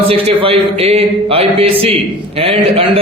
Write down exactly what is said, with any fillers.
sixty-five A I P C and under